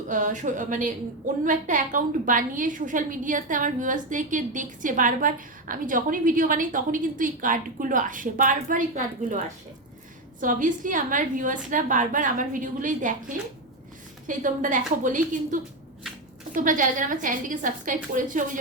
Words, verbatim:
মানে অন্য একটা অ্যাকাউন্ট বানিয়ে সোশ্যাল মিডিয়াতে আমার ভিউয়ার্সদেরকে দেখছে বারবার। আমি যখনই ভিডিও বানাই তখনই কিন্তু এই কার্ডগুলো আসে, বারবার এই কার্ডগুলো আসে। সো অবভিয়াসলি আমার ভিউয়ার্সরা বারবার আমার ভিডিওগুলোই দেখে, সেই তোমরা দেখো বলেই কিন্তু তোমরা যারা যারা আমার চ্যানেলটিকে সাবস্ক্রাইব করেছো